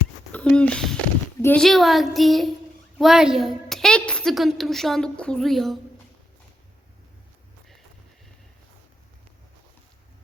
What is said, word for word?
Gece vakti var ya, tek sıkıntım şu anda kuzu ya.